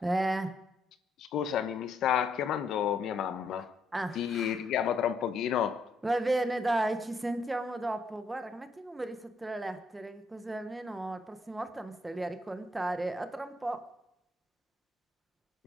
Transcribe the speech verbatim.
Eh, Scusami, mi sta chiamando mia mamma. ah, Ti richiamo tra un pochino. va bene, dai, ci sentiamo dopo. Guarda, che metti i numeri sotto le lettere, che così almeno la prossima volta non stai lì a ricontare. A tra un po'.